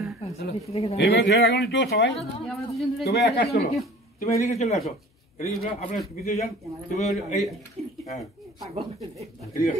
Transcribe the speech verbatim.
এইবার ধরে রাখুন একটু সবাই। তুমি এক কাজ করো, তুমি এদিকে চলে আসো, এদিকে আপনার ভিতরে যান, তুমি এই হ্যাঁ